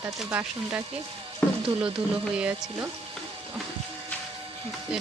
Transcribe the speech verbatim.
তাতে বাসন রাখি, খুব ধুলো ধুলো হয়ে আছিল।